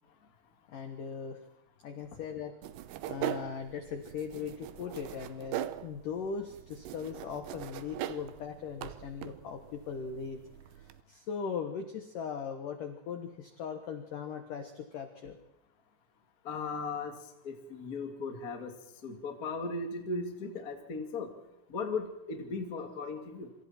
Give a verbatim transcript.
and uh, I can say that uh, that's a great way to put it. And uh, those discoveries often lead to a better understanding of how people live. So, which is uh, what a good historical drama tries to capture. Uh, s- if you could have a superpower related to history, I think so. What would it be for according to you?